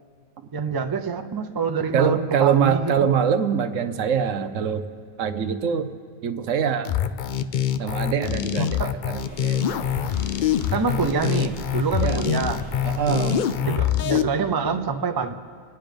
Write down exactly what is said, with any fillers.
Yang jaga siapa Mas? Kalau dari Kalau malam ke kalau pagi ma- gitu? kalau malam bagian saya, kalau pagi itu ibu saya sama adik, ada juga Oh, adik kan, kakak adik. kan Mas kuliah nih. Dulu kan Mas Ya. kuliah. Heeh. Jaganya malam sampai pagi.